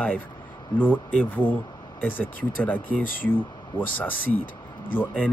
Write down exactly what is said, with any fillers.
life, no evil executed against you will succeed. Your enemy